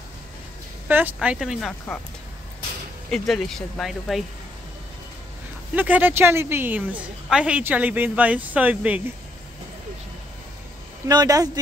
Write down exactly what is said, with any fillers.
First item in our cart. It's delicious, by the way. Look at the jelly beans! I hate jelly beans, but it's so big. No, that's the